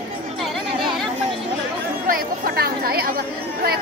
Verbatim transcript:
गएको खटाउँछ है अब